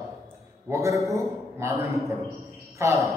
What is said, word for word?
ఒగరుకు మామిడి ముక్కలు, కారం.